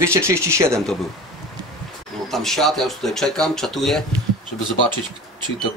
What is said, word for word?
dwieście trzydzieści siedem to był. No, tam siat, ja już tutaj czekam, czatuję, żeby zobaczyć, czy to